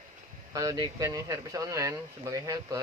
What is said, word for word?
Kalau di cleaning service online sebagai helper